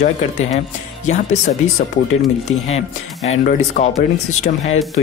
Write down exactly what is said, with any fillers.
Enjoy करते हैं। यहाँ पे सभी सपोर्टेड मिलती हैं। एंड्रॉयड इसका ऑपरेटिंग सिस्टम है तो